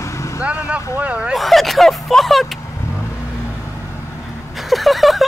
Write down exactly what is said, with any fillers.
Not enough oil, right? What the fuck?